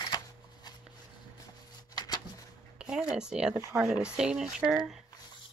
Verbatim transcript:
Okay, that's the other part of the signature.